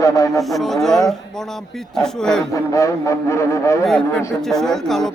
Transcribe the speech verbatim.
সজল বনাম পিচ্চি সোহেল, নীল প্যান্ট পিচ্চি সোহেল, কালো